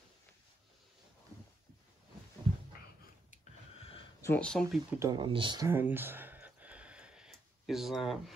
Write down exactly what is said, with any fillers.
So what some people don't understand is that